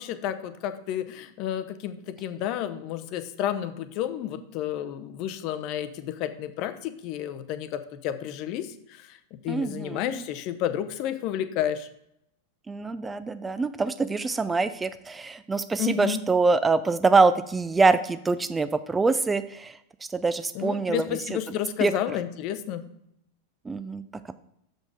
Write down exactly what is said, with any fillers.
вообще так вот, как ты, э, каким-то таким, да, можно сказать, странным путем вот, э, вышла на эти дыхательные практики? Вот они как-то у тя прижились, и ты ими Мгм. занимаешься, еще и подруг своих вовлекаешь. Ну да-да-да. Ну, потому что вижу сама эффект. Но спасибо, Мгм. что, а, позадавала такие яркие, точные вопросы. Так что даже Ну, тебе вспомнила весь спасибо, что этот рассказала, спектр. интересно. Мгм. Пока.